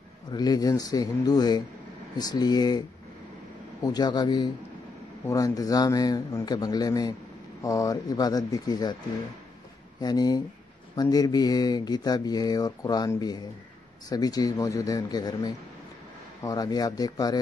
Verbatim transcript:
Religion से हिंदू है, इसलिए पूजा का भी पूरा इंतज़ाम है उनके बंगले में और इबादत भी की जाती है। यानी मंदिर भी है, गीता भी है और कुरान भी है, सभी चीज़ मौजूद है उनके घर में। और अभी आप देख पा रहे